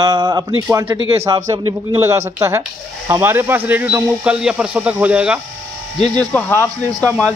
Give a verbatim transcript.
अपनी क्वांटिटी के हिसाब से अपनी बुकिंग लगा सकता है। हमारे पास रेडी टू मूव कल या परसों तक हो जाएगा। जिस जिसको हाफ स्लीव्स का माल